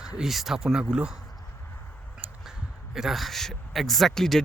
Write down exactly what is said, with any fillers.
এই স্থাপনাগুলো, এটা এক্স্যাক্টলি